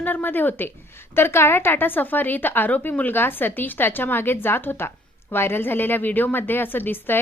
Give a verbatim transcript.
मध्ये होते तर काळ्या टाटा सफारीत आरोपी मुलगा सतीश त्याच्या मागे जात होता। व्हायरल झालेल्या व्हिडिओमध्ये असं दिसतंय